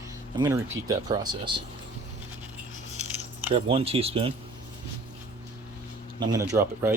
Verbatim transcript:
I'm going to repeat that process. Grab one teaspoon, and I'm going to drop it right